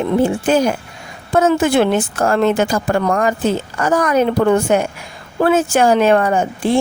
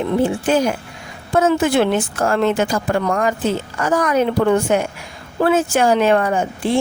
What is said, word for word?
मिलते हैं, परंतु जो निष्कामी तथा परमार्थी आधारहीन पुरुष है उन्हें चाहने वाला दीन